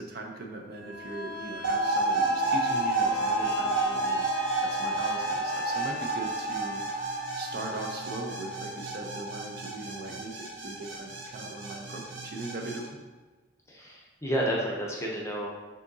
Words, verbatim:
a time commitment if you're you know have somebody who's teaching you that's another time commitment. That's my hours kind of stuff. So it might be good to start off slow with, like you said, the learn to read and write music through different kind of online programs. Do you think that'd be the Yeah, definitely. That's good to know.